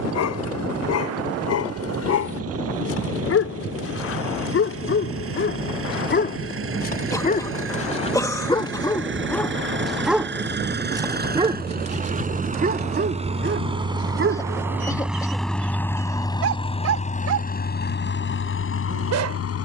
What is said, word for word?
(no speech)